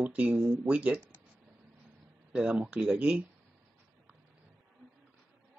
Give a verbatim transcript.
Routing Widget, le damos clic allí.